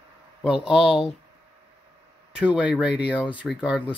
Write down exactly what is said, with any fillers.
well, all two-way radios, regardless